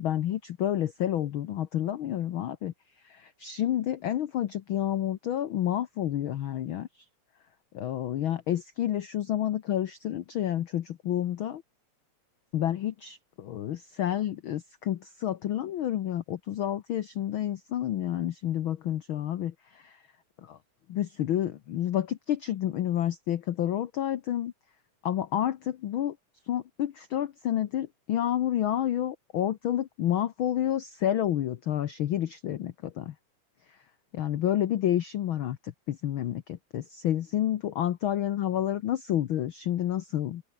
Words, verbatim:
Ben hiç böyle sel olduğunu hatırlamıyorum abi. Şimdi en ufacık yağmurda mahvoluyor her yer. Ee, Ya eskiyle şu zamanı karıştırınca yani çocukluğumda ben hiç e, sel e, sıkıntısı hatırlamıyorum ya. otuz altı yaşında insanım yani şimdi bakınca abi. Bir sürü vakit geçirdim üniversiteye kadar oradaydım. Ama artık bu son üç dört senedir yağmur yağıyor, ortalık mahvoluyor, sel oluyor ta şehir içlerine kadar. Yani böyle bir değişim var artık bizim memlekette. Sizin bu Antalya'nın havaları nasıldı? Şimdi nasıl?